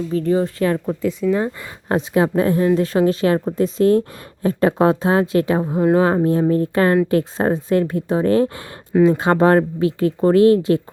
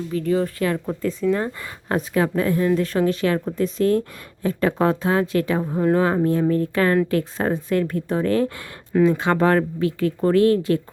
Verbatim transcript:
Video share করতেছি না, আজকে আপনাদের সঙ্গে শেয়ার করতেছি একটা কথা, যেটা হলো আমি আমেরিকান টেক্সাসের ভিতরে খাবার বিক্রি করি। যে